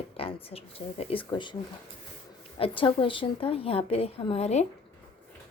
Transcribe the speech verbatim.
Answer हो जाएगा इस क्वेश्चन का। अच्छा क्वेश्चन था। यहाँ पे हमारे